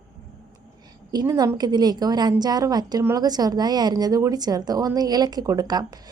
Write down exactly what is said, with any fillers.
ഇനി നമുക്കിതിലേക്ക് ഒരു അഞ്ചാറ് വറ്റൽമുളക് ചെറുതായി അരിഞ്ഞത് കൂടി ചേർത്ത് ഒന്ന് ഇളക്കി കൊടുക്കാം.